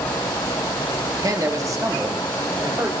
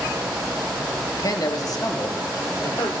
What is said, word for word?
And there was a stumble and hurt.